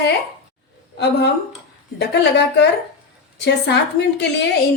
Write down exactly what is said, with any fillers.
है। अब हम ढक्कन लगाकर छः सात मिनट के लिए इन